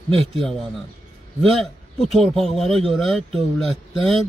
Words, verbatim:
Mehdi Yavanın və bu torpaqlara görə dövlətdən